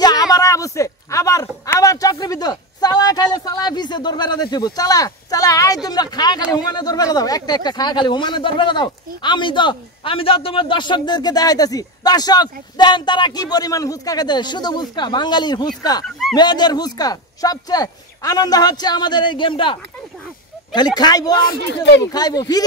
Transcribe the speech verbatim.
আবার আবছে আবার আবার চক্রবৃদ্ধ চালা খাইলে চালা পিছে দৌড় বেড়া দেব চালা চালা আই তোমরা খায়া খালি হুমানে দৌড় বেড়া দাও একটা একটা খায়া খালি হুমানে দৌড় বেড়া দাও আমি তো আমি তো তোমার দর্শকদেরকে দেখাইতাছি দর্শক দেন তারা কি পরিমাণ ফুচকা খেতে শুধু ফুচকা বাঙালির ফুচকা মেয়েদের ফুচকা সবচেয়ে আনন্দ হচ্ছে আমাদের এই গেমটা খালি খাইবো আর পিছে যাবো খাইবো